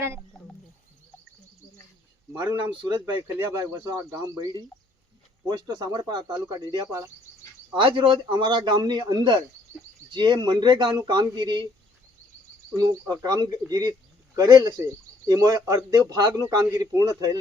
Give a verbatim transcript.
મારું નામ સુરજભાઈ ખલિયાભાઈ વસવા, ગામ બૈડી, પોસ્ટ સામરપાડા, તાલુકા ડેડિયાપાડા. આજ રોજ અમારા ગામની અંદર જે મનરેગાનું કામગીરી કામગીરી કરેલ છે એમાં અડધો ભાગનું કામગીરી પૂર્ણ થયેલ